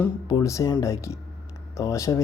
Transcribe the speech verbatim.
Bull's eye ഉണ്ടാക്കി. ദോശ